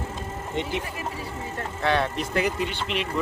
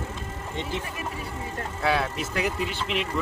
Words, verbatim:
হ্যাঁ বিশ থেকে তিরিশ মিনিট